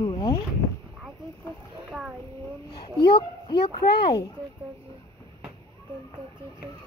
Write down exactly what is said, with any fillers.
Eh? You you cry.